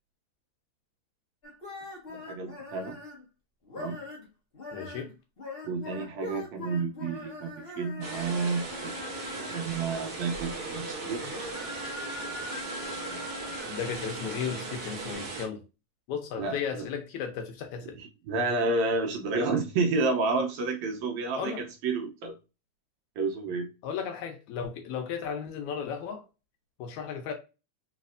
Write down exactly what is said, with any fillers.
الحاجة اللي دخلها. تمام. ماشي. وتاني حاجة كان بيابريشيت معايا لما باكل السكوت. ده كان اسمه ايه والسكوت كان اسمه ايه؟ يلا بص انا هتلاقي اسئله كتير، انت بتفتح لي اسئله. لا لا لا مش الدرجه دي. لا ما اعرفش ده كان اسمه ايه. اه كان سبيرو بتاع كان اسمه ايه؟ اقول لك على حاجه، لو لو كده تعالى ننزل النهارده القهوه واشرح لك الفرق